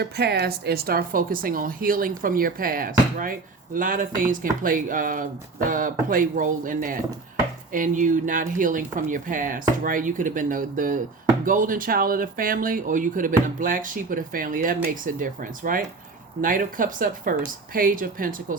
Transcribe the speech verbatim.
your past and start focusing on healing from your past, right? A lot of things can play uh, uh, play role in that, and you not healing from your past, right? You could have been the, the golden child of the family, or you could have been a black sheep of the family. That makes a difference, right? Knight of Cups up first, Page of Pentacles